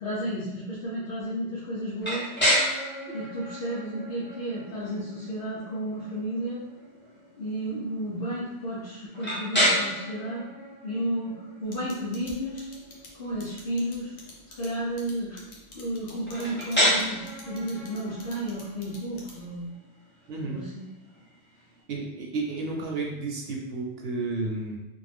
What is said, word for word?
trazem isso, mas depois também trazem muitas coisas boas e que tu percebes o que é que é estares em sociedade com uma família e o bem que podes contribuir para a sociedade e o, o bem que vives com esses filhos, se calhar uh, comparando com as famílias que não os têm ou que têm pouco, ou Uhum. assim. E, e, e nunca alguém te disse tipo que